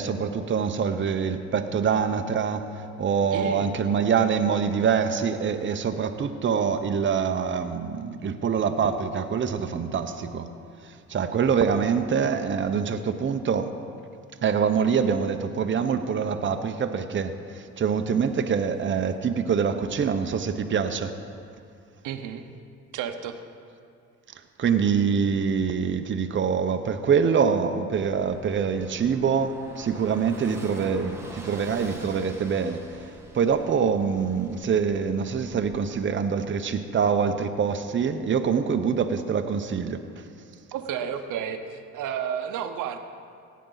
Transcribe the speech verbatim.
soprattutto non so, il, il petto d'anatra o anche il maiale in modi diversi e, e soprattutto il, il pollo alla paprika, quello è stato fantastico, cioè quello veramente eh, ad un certo punto eravamo lì e abbiamo detto proviamo il pollo alla paprika perché ci è venuto in mente che è tipico della cucina, non so se ti piace. Mm-hmm, certo. Quindi ti dico, per quello, per, per il cibo, sicuramente ti, trove, ti troverai e vi troverete bene. Poi dopo, se, non so se stavi considerando altre città o altri posti, io comunque Budapest te la consiglio. Ok, ok. Uh, no, guarda.